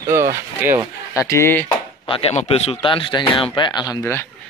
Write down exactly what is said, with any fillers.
Uh, oke, okay. Tadi pakai mobil Sultan sudah nyampe, alhamdulillah.